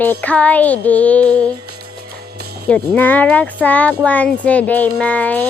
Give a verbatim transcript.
ไม่ค่อยดีหยุดน่ารักสักวันจะได้ไหม